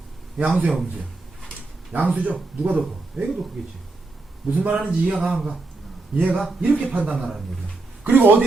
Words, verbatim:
양수야, 음수야? 양수죠? 누가 더 커? 이거 더 크겠지. 무슨 말 하는지 이해가 안 가? 이해가? 이렇게 판단하라는 얘기야. 그리고 어디